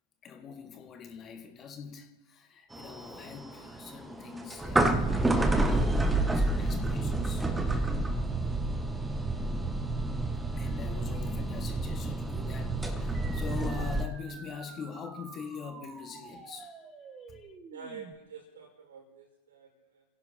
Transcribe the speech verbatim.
you know moving forward in life. It doesn't you know help uh, certain things in uh, certain aspirations, and that was also a fantastic gesture to do that. So uh, that makes me ask you, how can failure build resilience? Yeah, we just talked about this that uh,